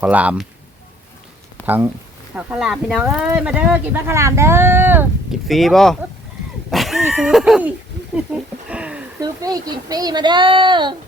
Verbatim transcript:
ข้าวหลามทั้งข้าวหลามพี่น้องเอ้ยมาเด้อกินข้าวหลามเด้อกินฟรีป่ะซื้อฟรีซื้อฟรีกินฟรีมาเด้อ